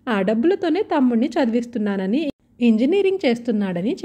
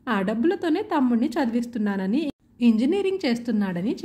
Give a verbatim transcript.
ఆ డబ్బులతోనే తమ్ముడిని చదివిస్తున్నానని, ఇంజనీరింగ్ చేస్తున్నాడని